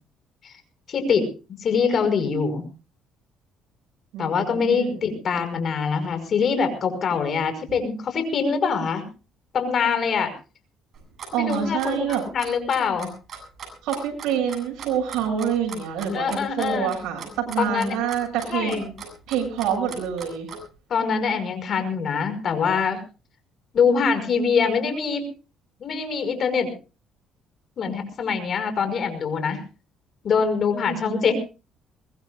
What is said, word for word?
ที่ติดซีรีส์เกาหลีอยู่แต่ว่าก็ไม่ได้ติดตามมานานแล้วค่ะซีรีส์แบบเก่าๆเลยอะที่เป็น Coffee Prince หรือเปล่าคะตำนานเลยอะอ๋อไม่รู้ว่าใช่คุณแบบทันหรือเปล่า Coffee Prince Full House อะไรอย่างเงี้ยหรือเออว่า เออเออ เอ็น โฟร์ อะค่ะตำนานตอนนั้นเนี่ยมากแต่เพใช่ ลงเพลงเพราะหมดเลยตอนนั้นน่ะแอมยังทันอยู่นะแต่ว่าดูผ่านทีวีอะไม่ได้มีไม่ได้มีอินเทอร์เน็ตเหมือนสมัยเนี้ยค่ะตอนที่แอมดูนะโดนดูผ่านช่องเจ็ด